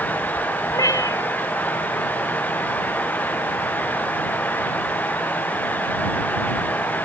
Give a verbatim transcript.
(no speech)